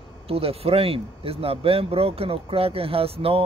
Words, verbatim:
to the frame. It's not been broken or cracked and has no